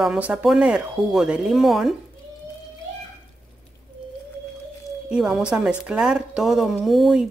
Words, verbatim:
Vamos a poner jugo de limón y vamos a mezclar todo muy bien.